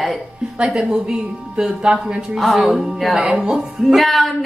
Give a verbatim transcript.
Like the movie, the documentary oh, Zoo no. with the animals. No, no.